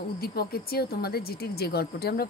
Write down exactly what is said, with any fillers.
উদ্দীপকের চেয়েও তোমাদের যেটি যে গল্পটি আমরা